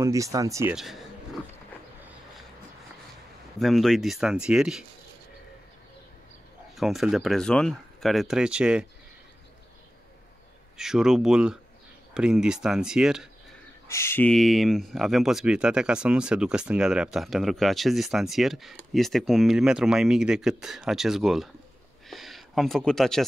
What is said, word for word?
Un distanțier. Avem doi distanțieri, ca un fel de prezon, care trece șurubul prin distanțier și avem posibilitatea ca să nu se ducă stânga-dreapta, pentru că acest distanțier este cu un milimetru mai mic decât acest gol. Am făcut această